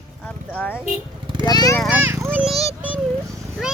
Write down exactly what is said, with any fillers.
Arday. Ulitin.